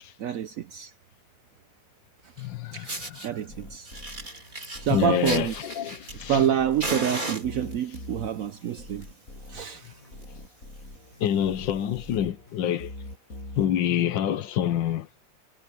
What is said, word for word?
That is it. That is it. So apart Yeah. from Salah, which other celebration do you people have as Muslim? You know, some Muslim like we have some.